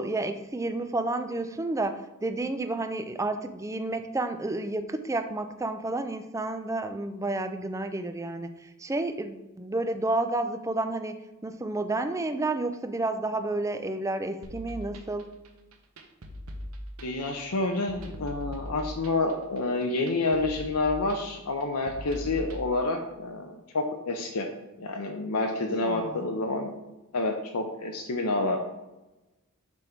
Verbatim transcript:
Ya eksi yirmi falan diyorsun da dediğin gibi hani artık giyinmekten, ı- yakıt yakmaktan falan insana da bayağı bir gına gelir yani. Şey e, böyle doğalgazlı falan hani nasıl modern mi evler yoksa biraz daha böyle evler eski mi nasıl? E, Ya şöyle, e, aslında e, yeni yerleşimler var ama merkezi olarak e, çok eski. Yani merkezine Ya baktığımız zaman evet çok eski binalar.